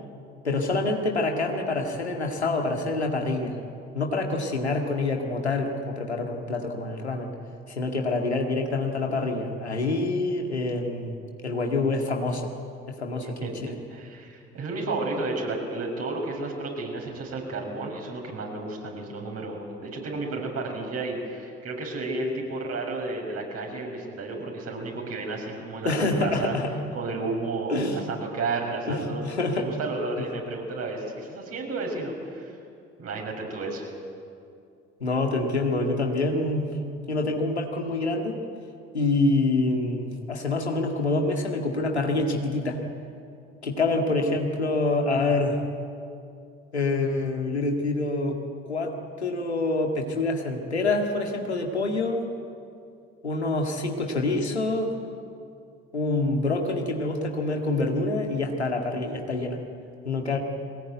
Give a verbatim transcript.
pero solamente para carne, para hacer en asado, para hacer en la parrilla. No para cocinar con ella como tal, como preparar un plato como el ramen, sino que para tirar directamente a la parrilla. Ahí eh, el guayú es famoso, es famoso aquí en Chile. Ese es mi favorito, de hecho, la- la- todo lo que es las proteínas hechas al carbón, eso es lo que más me gusta a mí, es lo número uno. De hecho, tengo mi propia parrilla y creo que soy el tipo raro de, de la calle, del vecindario, porque es el único que ven así como en la terraza con el humo, asando carne, asando... Me gusta el olor y me preguntan a veces, ¿qué estás haciendo, vecino? Imagínate tú eso. No, te entiendo, yo también, yo no tengo un balcón muy grande y hace más o menos como dos meses me compré una parrilla chiquitita, que caben, por ejemplo, a ver, eh, yo le tiro cuatro pechugas enteras, por ejemplo, de pollo, unos cinco chorizos, un brócoli que me gusta comer con verdura y ya está, la parrilla ya está llena. No cabe.